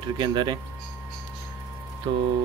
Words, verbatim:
Factory के अंदर है। तो